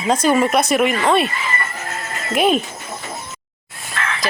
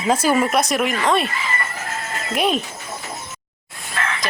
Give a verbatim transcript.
Nasi mo klase ruin oy. Gail.